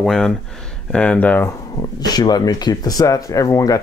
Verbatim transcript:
win, and uh, she let me keep the set. Everyone got